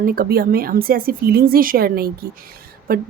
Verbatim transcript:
ने कभी हमें हमसे ऐसी फीलिंग्स ही शेयर नहीं की, बट